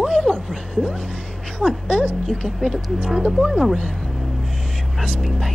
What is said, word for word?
Boiler room? How on earth do you get rid of them through the boiler room? She must be paid.